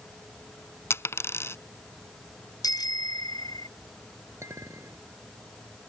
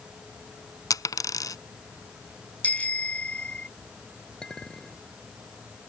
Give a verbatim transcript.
(no speech)